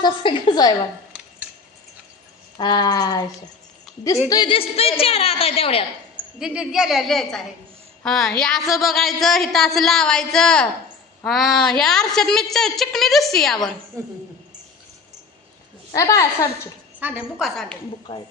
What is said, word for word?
कसं कसं आहे बघ. दिसतोय दिसतोय चेहरा आता तेवढ्यात दिंडीत गेल्या लिहायचं आहे. हा हे असं बघायचं इथं असं लावायचं. हा ह्या आरशात मी चिकणी दिसते आपण. बाय सरची सांडे बुका सांडे बुका